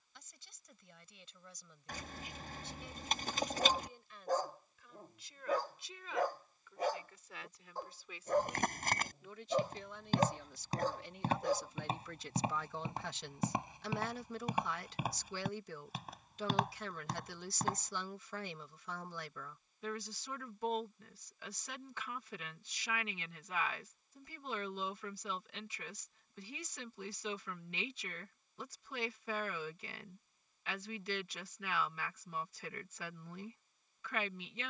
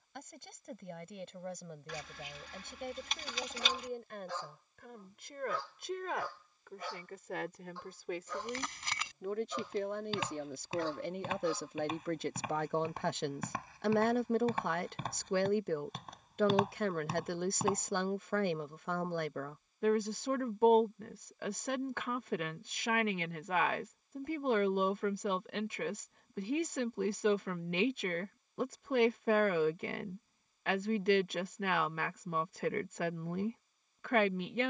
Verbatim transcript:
I suggested the idea to Rosamond the other day, and she gave a true Rosamendian answer. "Come, cheer up, cheer up," Grushenka said to him persuasively. Nor did she feel uneasy on the score of any others of Lady Bridget's bygone passions. A man of middle height, squarely built, Donald Cameron had the loosely slung frame of a farm labourer. There was a sort of boldness, a sudden confidence shining in his eyes. Some people are low from self-interest, but he's simply so from nature. "Let's play Pharaoh again, as we did just now," Maximov tittered suddenly. cried Mitya.